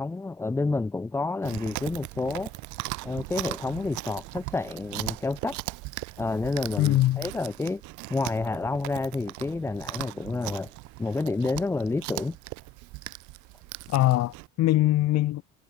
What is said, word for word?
Ở bên mình cũng có làm việc với một số uh, cái hệ thống resort khách sạn cao cấp, uh, nên là mình ừ. thấy là cái ngoài Hạ Long ra thì cái Đà Nẵng này cũng là một cái điểm đến rất là lý tưởng. Ờ, mình mình